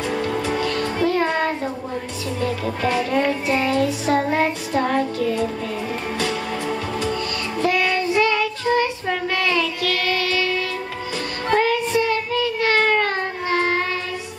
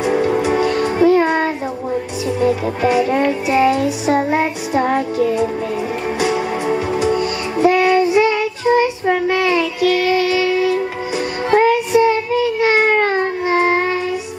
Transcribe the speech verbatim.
We are the ones who make a better day, so let's start giving. There's a choice we're making.